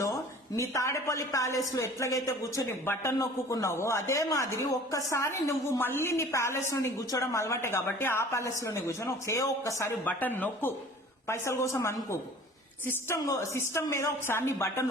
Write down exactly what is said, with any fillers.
నీ తాడేపల్లి ప్యాలెస్ లో ఎట్లాగైతే కూర్చొని బటన్ నొక్కున్నావో అదే మాదిరి ఒక్కసారి నువ్వు మళ్ళీ నీ ప్యాలెస్ లో నీ కూర్చోవడం అలవాటే కాబట్టి ఆ ప్యాలెస్ లోనే కూర్చొని ఒకసారి ఒక్కసారి బటన్ నొక్కు. పైసల కోసం అనుకోకు, సిస్టమ్ సిస్టమ్ మీద ఒకసారి నీ బటన్